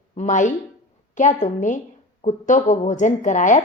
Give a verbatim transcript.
माई, क्या तुमने कुत्तों को भोजन कराया